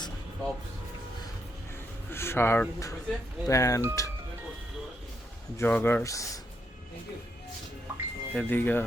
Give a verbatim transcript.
shirt, pant, joggers, এদিকে